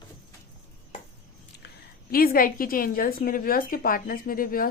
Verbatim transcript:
please guide कीजिए angels, मेरे viewers के पार्टनर्स, मेरे व्यूअर्स